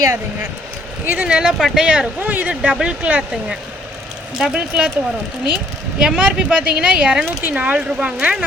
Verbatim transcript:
தெரியாதுங்க. இது நல்லா பட்டையாக இருக்கும். இது டபுள் கிளாத்துங்க, டபுள் கிளாத் வரும் துணி. எம்ஆர்பி பார்த்தீங்கன்னா இரநூத்தி நாலு ரூபாங்க.